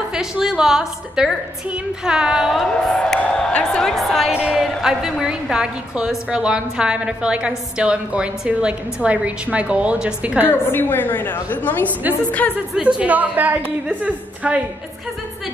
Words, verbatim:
Officially lost thirteen pounds. I'm so excited. I've been wearing baggy clothes for a long time and I feel like I still am going to, like, until I reach my goal, just because. Girl, what are you wearing right now? Let me see. This is because it's the gym. This is not baggy, this is tight. It's because it's the